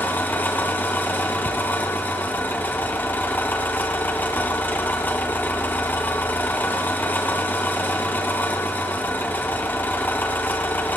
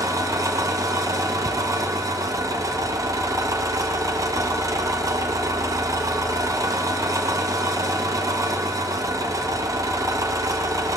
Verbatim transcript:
(no speech)